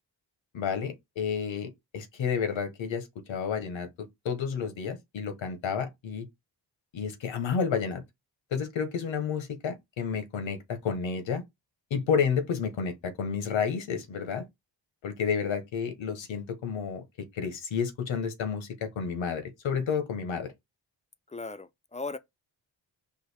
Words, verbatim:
¿vale? Eh, es que de verdad que ella escuchaba vallenato todos los días y lo cantaba y y es que amaba el vallenato. Entonces, creo que es una música que me conecta con ella y, por ende, pues, me conecta con mis raíces, ¿verdad? Porque de verdad que lo siento como que crecí escuchando esta música con mi madre, sobre todo con mi madre. Claro. Ahora,